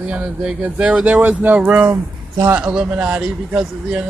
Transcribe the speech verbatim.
At the end of the day, because there, there was no room to hunt Illuminati because at the end of